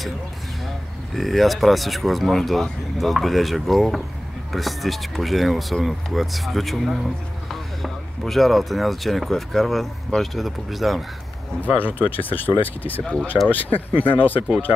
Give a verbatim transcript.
И аз правя всичко възможно да, да отбележа гол при статични положения, особено когато се включвам, но божа работа, няма значение кой вкарва, важното е да побеждаваме. Важното е, че срещу Левски ти се получаваш, не но се получава.